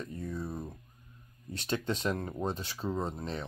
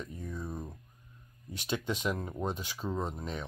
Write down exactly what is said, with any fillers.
You, you stick this in with a screw or the nail.